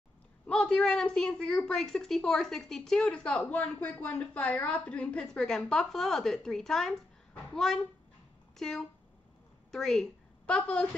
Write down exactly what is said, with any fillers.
Multi-random C N C group break sixty-four sixty-two. Just got one quick one to fire off between Pittsburgh and Buffalo. I'll do it three times. One, two, three. Buffalo